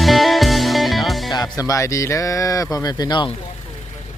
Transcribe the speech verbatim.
สบายดีเลยพ่อแม่พี่น้อง